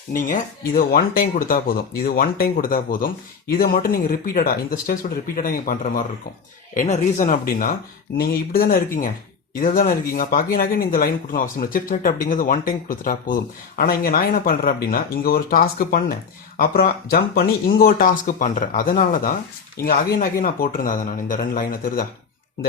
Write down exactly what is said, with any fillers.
நீங்கள் இதை one time கொடுத்தா போதும், இது ஒன் டைம் கொடுத்தா போதும். இதை மட்டும் நீங்கள் ரிப்பீட்டடாக இந்த ஸ்டெப்ஸ் மட்டும் ரிப்பீட்டடாக நீங்கள் பண்ணுற மாதிரி இருக்கும். என்ன ரீசன் அப்படின்னா, நீங்கள் இப்படி தானே இருக்கீங்க, இதை தானே இருக்கீங்க. அப்போ அகைன் அகைன் இந்த லைன் கொடுக்கணும் அவசியம் இல்லை. சிப் செலக்ட் அப்படிங்கிறது ஒன் டைம் கொடுத்துட்டா போதும். ஆனால் இங்கே நான் என்ன பண்ணுறேன் அப்படின்னா, இங்கே ஒரு டாஸ்க்கு பண்ணேன், அப்புறம் ஜம்ப் பண்ணி இங்கே ஒரு டாஸ்க்கு பண்ணுறேன். அதனால தான் இங்கே அகைன் அகைன் நான் போட்டிருந்தேன். அதை நான் இந்த ரெண்டு லைனை தெரியுதா,